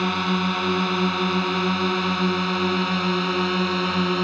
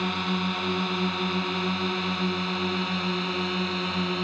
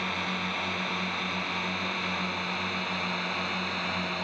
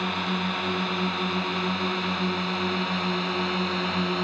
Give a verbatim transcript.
(no speech)